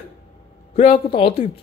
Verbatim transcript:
그래갖고 또 어떻게